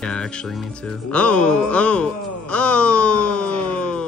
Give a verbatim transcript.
Yeah, actually, me too. Whoa. Oh, oh, oh!